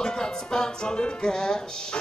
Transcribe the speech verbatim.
You got to spend a little cash.